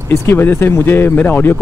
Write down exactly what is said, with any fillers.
इसकी वजह से मुझे मेरा ऑडियो